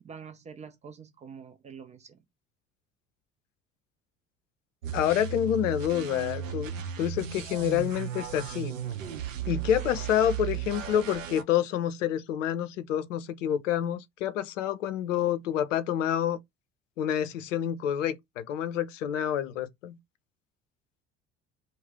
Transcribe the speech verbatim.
van a ser las cosas como él lo menciona. Ahora tengo una duda. Tú, tú dices que generalmente es así. ¿Y qué ha pasado, por ejemplo, porque todos somos seres humanos y todos nos equivocamos? ¿Qué ha pasado cuando tu papá ha tomado una decisión incorrecta? ¿Cómo han reaccionado el resto?